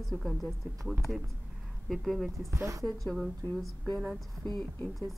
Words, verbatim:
You can just put it. The payment is started. You're going to use penalty fee interest